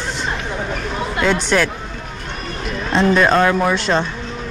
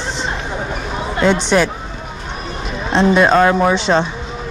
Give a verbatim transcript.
headset. Under Armour siya.